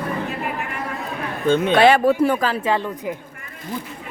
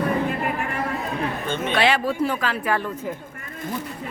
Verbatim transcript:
કયા બૂથનું કામ ચાલુ છે?